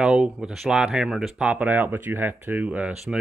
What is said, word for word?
with a slide hammer, just pop it out, but you have to uh, smooth